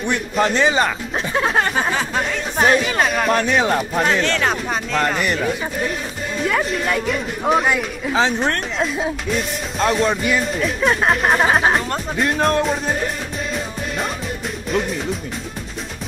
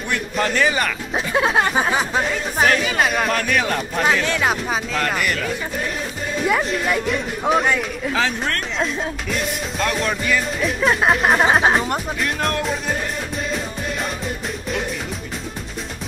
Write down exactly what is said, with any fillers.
with panela. Say panela, panela. Panela, panela. Yes, you like it? Okay. And drink is aguardiente. Do you know aguardiente? No. Look me, look me.